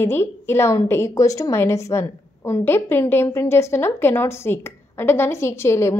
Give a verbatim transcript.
ఇది ఇలా ఉంటే ఈక్వల్స్ టు మైనస్ వన్ ఉంటే ప్రింట్ ఏం ప్రింట్ చేస్తున్నాం కెనాట్ సీక్ అంటే దాన్ని సీక్ చేయలేము